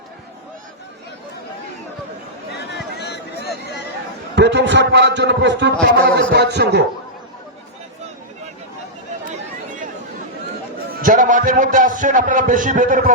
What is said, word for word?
প্রথম শট মারার জন্য প্রস্তুত বাংলাদেশ বয়স সংঘ। যারা মাঠের মধ্যে আসছেন আপনারা বেশি ভেতরে